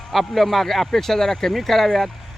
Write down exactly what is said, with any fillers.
आपलं माग अपेक्षा जरा कमी कराव्यात